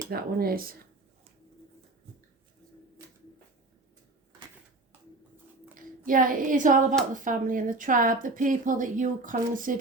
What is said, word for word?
That one is. Yeah, it is all about the family and the tribe, the people that you consider